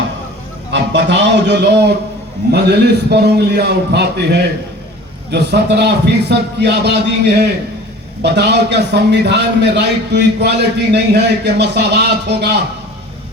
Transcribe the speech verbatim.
अब बताओ, जो लोग मजलिस पर उंगलियां उठाते हैं, जो सत्रह फीसद की आबादी में है, बताओ क्या संविधान में राइट टू इक्वालिटी नहीं है कि मसावात होगा?